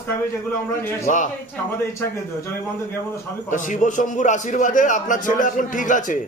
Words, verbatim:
শিব শম্ভুর আশীর্বাদে আপনার ছেলে এখন ঠিক আছে।